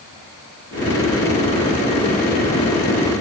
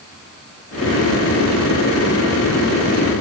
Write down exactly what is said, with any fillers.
(no speech)